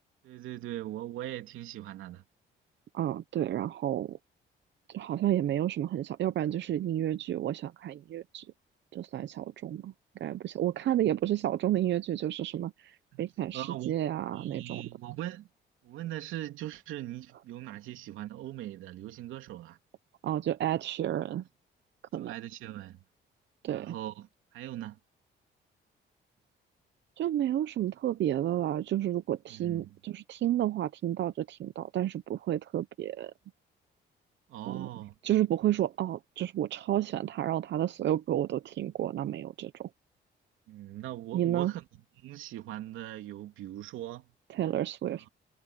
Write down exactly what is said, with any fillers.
对对对，我我也挺喜欢他的。嗯，对，然后就好像也没有什么很小，要不然就是音乐剧，我喜欢看音乐剧，这算小众吗？应该不小，我看的也不是小众的音乐剧，就是什么《悲惨呃，世我界》呀那种的。你我问我问的是，就是你有哪些喜欢的欧美的流行歌手啊？哦，就 Ed Sheeran，可能就爱的谢文，然对，后还有呢？就没有什么特别的了。就是如果听，嗯，就是听的话，听到就听到，但是不会特别，嗯，哦，就是不会说哦，就是我超喜欢他，然后他的所有歌我都听过，那没有这种。嗯，那我你呢我可能喜欢的有，比如说，？Taylor Swift。